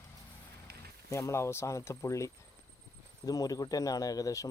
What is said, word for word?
നമ്മൾ അവസാനത്തെ പുള്ളി ഇത് മുരുകുട്ടി തന്നെയാണ് ഏകദേശം